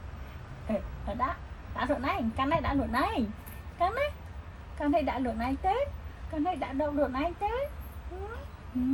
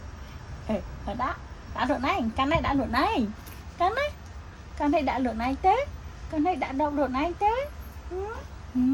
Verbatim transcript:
Ở đó, đã rồi này, con này đã rồi này. Con này, con này đã rồi này tới. Con này đã đâu rồi này tới.